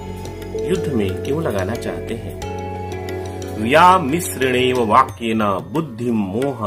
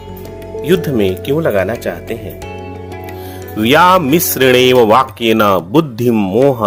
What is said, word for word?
युद्ध में क्यों लगाना चाहते हैं? व्यामिश्रणेव वाक्येन बुद्धिं मोह